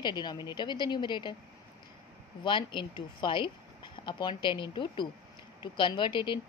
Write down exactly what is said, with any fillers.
a denominator with the numerator. one into five upon ten into two. To convert it in